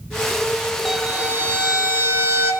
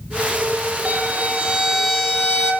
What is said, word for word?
(no speech)